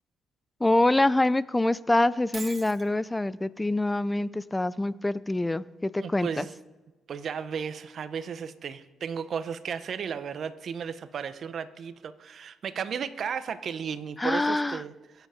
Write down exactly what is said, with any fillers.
Hola Jaime, ¿cómo estás? Ese milagro de saber de ti nuevamente, estabas muy perdido. ¿Qué te cuentas? Pues, pues ya ves, a veces este, tengo cosas que hacer y la verdad sí me desaparecí un ratito. Me cambié de casa, Kelly, y por eso este, ¡Ah!